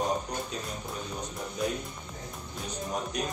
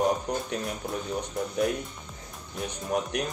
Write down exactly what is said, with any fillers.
Waktu tim yang perlu diwaspadai ya semua tim